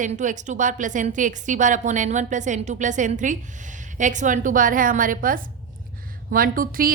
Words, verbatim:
N to x to bar plus N three x three bar upon N one plus N two plus N three x one two बार है हमारे पास one two three